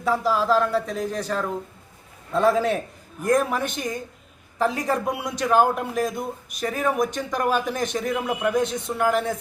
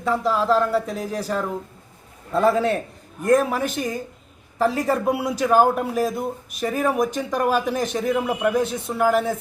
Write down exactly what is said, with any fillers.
సిద్ధాంతం ఆధారంగా తెలియజేశారు. అలాగనే ఏ మనిషి తల్లి గర్భం నుంచి రావటం లేదు, శరీరం వచ్చిన తర్వాతనే శరీరంలో ప్రవేశిస్తున్నాడనే